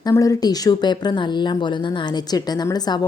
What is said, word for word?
നമ്മളൊരു tissue paper നല്ല പോലെ ഒന്ന് നനച്ചിട്ട് നമ്മൾ സവോള